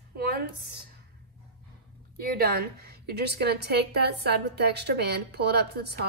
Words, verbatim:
Once you're done, you're just gonna take that side with the extra band, pull it up to the top,